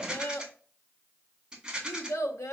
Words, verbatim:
Girl. You go, girl.